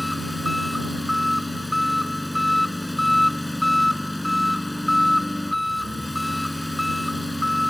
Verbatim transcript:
(no speech)